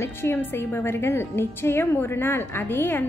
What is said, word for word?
அலட்சியம் செய்பவர்கள் நிச்சயம் ஒரு நாள் அதே